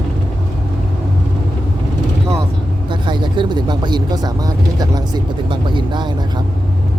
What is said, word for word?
ก็ถ้าใครจะขึ้นไปถึงบางปะอินก็สามารถขึ้นจากรังสิตไปถึงบางปะอินได้นะครับ